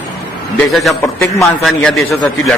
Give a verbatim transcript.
देशाच्या प्रत्येक माणसाने या देशासाठी